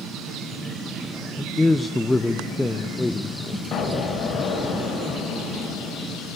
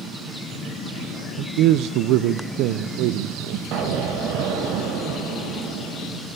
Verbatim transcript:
What is the withered thing waiting for?